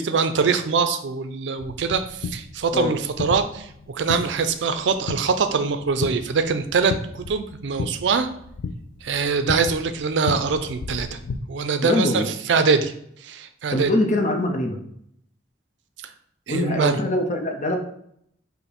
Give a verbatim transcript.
بتبقى عن تاريخ مصر وكده فتره من الفترات، وكان عامل حاجه اسمها خط الخطط المقريزيه، فده كان ثلاث كتب موسوعه. ده عايز اقول لك ان انا قريتهم الثلاثه، وانا ده مثلا في اعدادي في اعدادي. بتقول لي كده معلومه غريبه. ايه ده؟